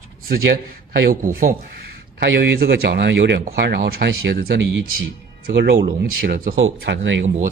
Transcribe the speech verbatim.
之间它有骨缝，它由于这个脚呢有点宽，然后穿鞋子这里一挤，这个肉隆起了之后产生了一个摩